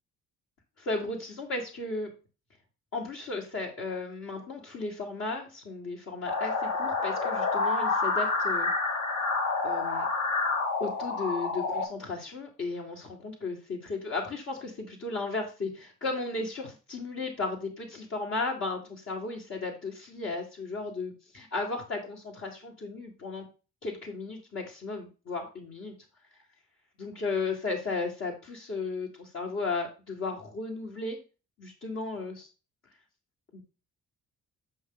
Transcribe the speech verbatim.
C'est abrutissant parce qu'en plus, heu, ça, heu, maintenant tous les formats sont des formats assez courts parce que justement ils s'adaptent, heu, hem, au taux de de concentration et on se rend compte que c'est très peu. Après je pense que c'est plutôt l'inverse, c'est comme on est surstimulé par des petits formats, ben, ton cerveau il s'adapte aussi à ce genre de avoir ta concentration tenue pendant quelques minutes maximum, voire une minute. Donc heu, ça ça ça pousse, heu, ton cerveau à devoir renouveler justement, heu, s